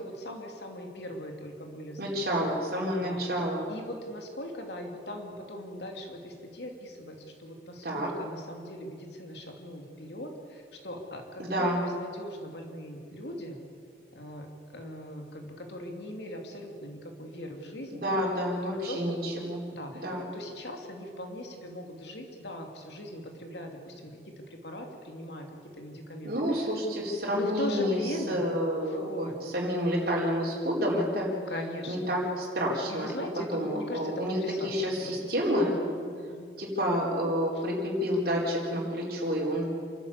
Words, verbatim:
Вот самые-самые первые только были Начало, записаны. самое начало. И вот насколько, да, и вот там потом дальше в этой статье описывается, что вот насколько Так. на самом деле медицина шагнула вперед, что а, когда были Да. безнадежно больные люди, а, э, как бы, которые не имели абсолютно никакой веры в жизнь, Да, да, которые вообще просто вот, ничего. да, Да. то сейчас они вполне себе могут жить, да, всю жизнь употребляя, допустим, какие-то препараты, принимая какие-то медикаменты, Ну, слушайте, в но в то же сравнении с, время, э, вот, самим летальным исходом это не конечно. так И вы страшно. И знаете, это вот, мне потом, кажется, это у них такие потрясающе. сейчас системы, типа, э, прикрепил датчик на плечо, и он